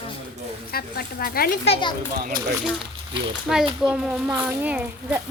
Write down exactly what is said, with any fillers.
ചപ്പട്ട് പറഞ്ഞിട്ട് മൽഗോമോ മാങ്ങ